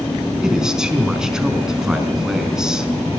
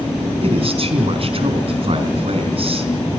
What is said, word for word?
It is too much trouble to find a place.